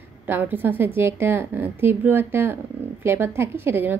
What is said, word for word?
tomato সসের যে একটা তীব্র একটা ফ্লেভার থাকে সেটা যেন